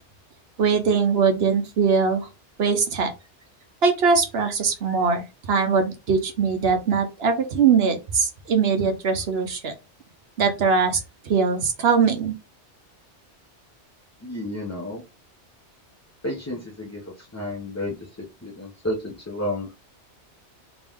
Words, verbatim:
Waiting wouldn't feel wasted. I trust process more. Time would teach me that not everything needs immediate resolution. That trust feels calming. You, you know, patience is a gift of time learned to sit with uncertainty too long.